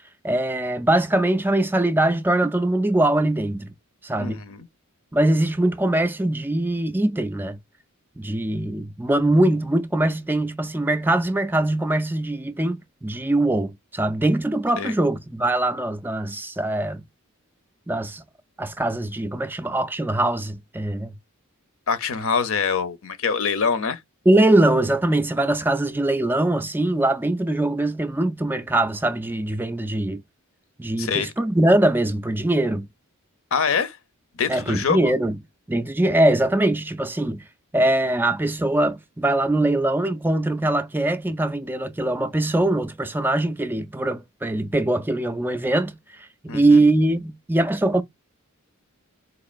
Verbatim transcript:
É, basicamente, a mensalidade torna todo mundo igual ali dentro, sabe? Uhum. Mas existe muito comércio de item, né? De mu- muito, muito comércio tem, tipo assim, mercados e mercados de comércio de item de WoW, sabe? Dentro do próprio Sei. jogo. Você vai lá nas, nas, é, nas as casas de, como é que chama? Auction House. É, Action House é o, como é que é? O leilão, né? leilão, exatamente. Você vai nas casas de leilão, assim, lá dentro do jogo mesmo tem muito mercado, sabe? De, de venda de, de itens Sei. por grana mesmo, por dinheiro. Ah, é? É, Dentro do por jogo? dinheiro. Dentro de. É, exatamente. Tipo assim, é, a pessoa vai lá no leilão, encontra o que ela quer, quem tá vendendo aquilo é uma pessoa, um outro personagem, que ele, por- ele pegou aquilo em algum evento, Uhum. e, e a pessoa compra